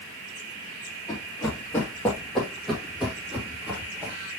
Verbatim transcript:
(no speech)